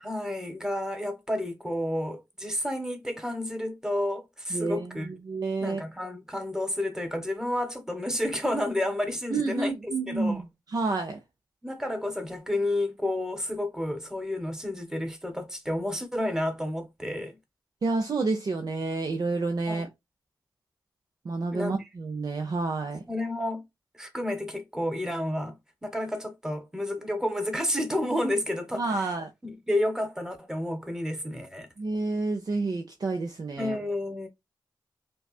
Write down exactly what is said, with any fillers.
はい、が、やっぱりこう、実際に行って感じると、すごく、なんかええ、感、感動するというか、自分はちょっと無宗教なんであんまり信じてうんうんないんですけうんうん。ど、はい。だからこそ逆に、こう、すごくそういうのを信じてる人たちって面白いなと思って、いや、そうですよね。いろいろね、学べますなんで、よね。はそい。れも含めて結構イランは、なかなかちょっとむず、旅行難しいと思うんですけど、た、は行ってよかったなって思う国ですね。い。えー、ぜひ行きたいですえね。ー